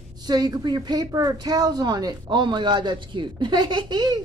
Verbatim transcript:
So you can put your paper towels on it. Oh my God, that's cute.